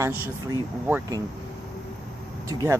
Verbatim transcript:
consciously working to get